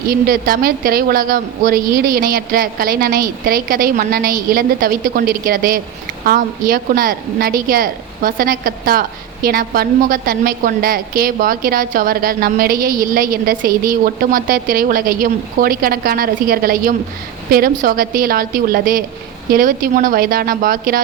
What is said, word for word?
இன்று தமிழ் திரையுலகம் ஒரு ஈடு இணையற்ற கலைஞனை, திரைக்கதை மன்னனை இழந்து தவித்து கொண்டிருக்கிறது. ஆம், இயக்குனர், நடிகர், வசனகர்த்தா என பன்முகத்தன்மை கொண்ட கே பாக்யராஜ் அவர்கள் நம்மிடையே இல்லை என்ற செய்தி ஒட்டுமொத்த திரையுலகையும் கோடிக்கணக்கான ரசிகர்களையும் பெரும் சோகத்தில் ஆழ்த்தியுள்ளது. எழுபத்தி மூணு வயதான பாக்யராஜ்